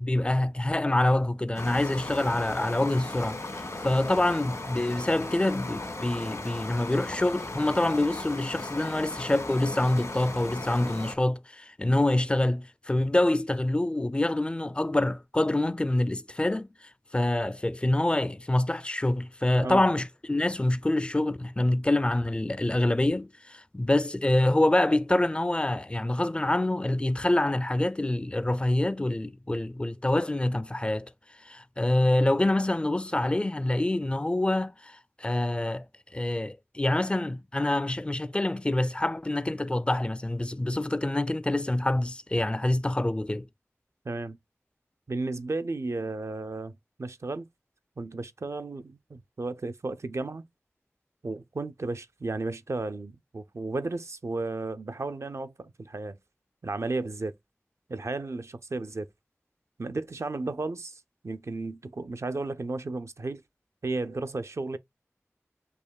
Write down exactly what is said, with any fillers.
بيبقى هائم على وجهه كده، انا عايز اشتغل على على وجه السرعه. فطبعا ب- بسبب كده بي بي بي- لما بيروح الشغل هم طبعا بيبصوا للشخص ده ان هو لسه شاب ولسه عنده الطاقه ولسه عنده النشاط ان هو يشتغل، فبيبداوا يستغلوه وبياخدوا منه اكبر قدر ممكن من الاستفاده. ففي في ان هو في مصلحه الشغل. اه. فطبعا مش كل الناس ومش كل الشغل، احنا بنتكلم عن ال- الاغلبيه. بس آه، هو بقى بيضطر ان هو يعني غصب عنه يتخلى عن الحاجات ال- الرفاهيات وال- وال- والتوازن اللي كان في حياته. آه، لو جينا مثلا نبص عليه هنلاقيه ان هو آه، آه، يعني مثلا انا مش مش هتكلم كتير، بس حابب انك انت توضح لي مثلا بص- بصفتك انك انت لسه متحدث يعني حديث تخرج وكده. تمام. بالنسبة لي آه، أنا اشتغلت، كنت بشتغل في وقت في وقت الجامعة، وكنت بش يعني بشتغل وبدرس وبحاول إن أنا أوفق في الحياة العملية بالذات، الحياة الشخصية بالذات. ما قدرتش أعمل ده خالص، يمكن تكون مش عايز أقول لك إن هو شبه مستحيل. هي الدراسة الشغل